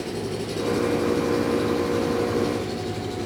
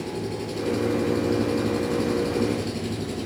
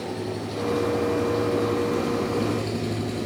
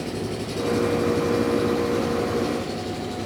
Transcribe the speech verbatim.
(no speech)